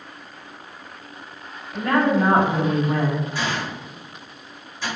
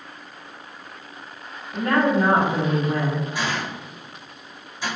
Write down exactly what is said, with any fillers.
It mattered not whither we went.